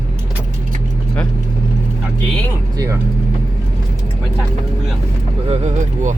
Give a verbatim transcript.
ฮะเอาจริงจริงเหรอไปจัดเรื่องเฮ้ยเฮ้ยวัว